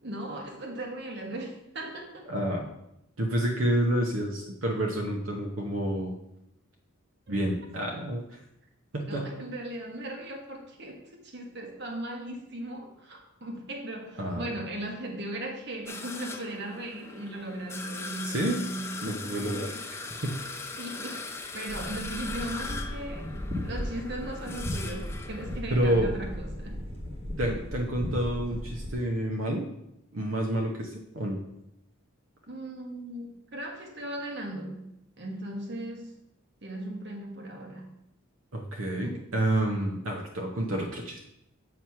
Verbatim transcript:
No, es terrible, güey. Ah, yo pensé que lo decías perverso en un tono como bien. Ah, No, en realidad me río porque tu chiste está malísimo. Pero ah, bueno, el objetivo era que me pudiera reír y lo lograste, sí, lo pude lograr. sí. Pero lo que significa es que los chistes no son los tuyos. Tienes que dedicarle a Pero, otra cosa. ¿te, han te han contado un chiste malo? ¿Más malo que este? ¿O no? Mm, creo que estoy ganando. Entonces, tienes un premio por ahora. Ok. am, a ver, te voy a contar otro chiste.